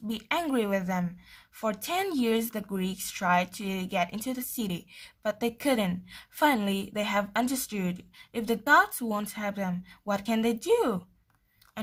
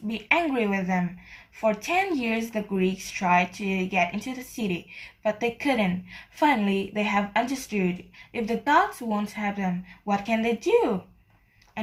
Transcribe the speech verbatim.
be angry with them. For ten years, the Greeks tried to get into the city, but they couldn't. Finally, they have understood. If the gods won't help them, what can they do?